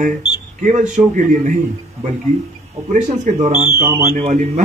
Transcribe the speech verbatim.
केवल शो के लिए नहीं बल्कि ऑपरेशंस के दौरान काम आने वाली